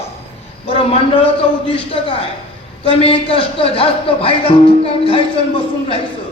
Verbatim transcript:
बरं, मंडळाचं उद्दिष्ट काय? कमी कष्ट जास्त फायदा, फुकट घ्यायचं बसून राहायचं.